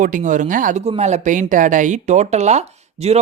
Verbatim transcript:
Coating வருங்க. அதுக்கும் மேலே பெயிண்ட் ஆட் ஆகி டோட்டலாக ஜீரோ